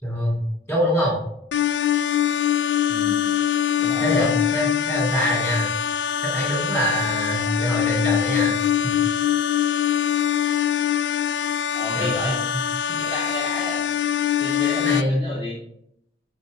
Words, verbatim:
Được. Chốt đúng không? Ừ. Đúng Thế rồi. thì ông thế, thế là sai rồi nha. Đáp án đúng là lễ hội đền Trần đó nha. Ồ, Được. kỳ vậy. Cái chữ A cái ái à. Trên trên Cái này trên đó là gì?